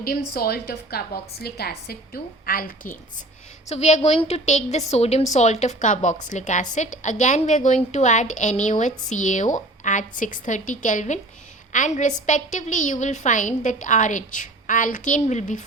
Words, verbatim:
sodium salt of carboxylic acid to alkanes. So we are going to take the sodium salt of carboxylic acid. Again we are going to add NaOH C A O at six thirty Kelvin, and respectively you will find that R H, alkane, will be